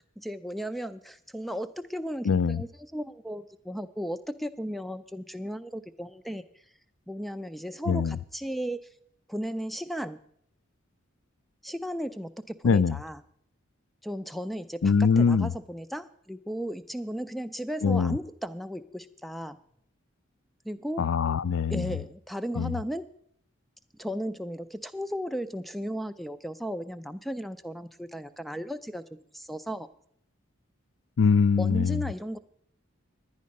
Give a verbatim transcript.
이제 뭐냐면 정말 어떻게 보면 네. 굉장히 사소한 거기도 하고 어떻게 보면 좀 중요한 거기도 한데 뭐냐면 이제 서로 네. 같이 보내는 시간 시간을 좀 어떻게 네네. 보내자. 좀 저는 이제 '바깥에 음. 나가서 보내자.' 그리고 이 친구는 '그냥 집에서 네. 아무것도 안 하고 있고 싶다.' 그리고 아 네. 예 다른 거 예. 하나는 저는 좀 이렇게 청소를 좀 중요하게 여겨서 왜냐하면 남편이랑 저랑 둘 다 약간 알러지가 좀 있어서 음 네. 먼지나 이런 것